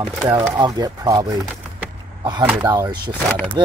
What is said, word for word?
Um, so I'll get probably a hundred dollars just out of this.